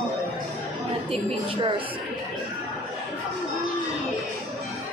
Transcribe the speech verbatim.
Take pictures.